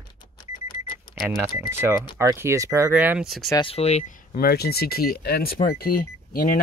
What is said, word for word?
and nothing. So our key is programmed successfully. Emergency key and smart key in and out.